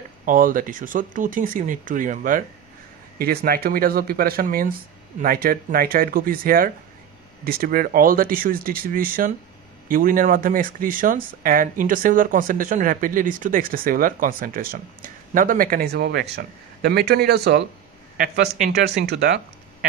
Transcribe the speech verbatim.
all the tissue. So two things you need to remember. It is nitromidazole preparation means nitrate nitrite group is here, distributed all the tissue is distribution, urine madhyame excretions, and intercellular concentration rapidly reach to the extracellular concentration. Now the mechanism of action. The metronidazole at first enters into the